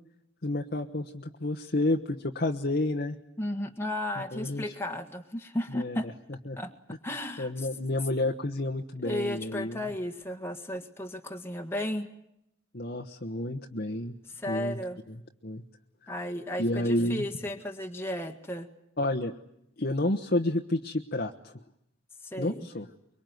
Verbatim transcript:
Quis marcar uma consulta com você, porque eu casei, né. Uhum. Ah, tinha Então a gente explicado. é. É, minha minha mulher cozinha muito Eu ia bem, te aí perguntar eu isso, a sua esposa cozinha bem? Nossa, muito bem. Muito, Sério? muito, muito. Aí aí E fica aí difícil, hein, fazer dieta. Olha, eu não sou de repetir prato, não Sei. sou.